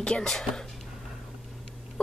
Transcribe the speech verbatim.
weekend.